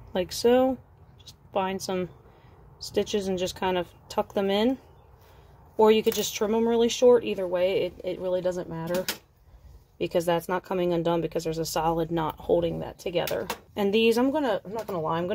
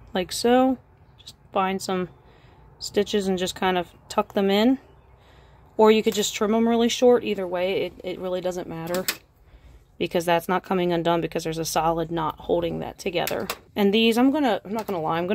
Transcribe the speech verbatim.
like so. Just find some stitches and just kind of tuck them in. Or you could just trim them really short. Either way, it, it really doesn't matter, because that's not coming undone because there's a solid knot holding that together. And these, I'm gonna, I'm not gonna lie, I'm gonna